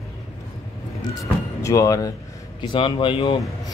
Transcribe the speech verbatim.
ज्वार है। किसान भाइयों